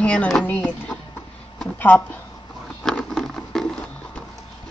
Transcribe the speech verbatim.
hand underneath and pop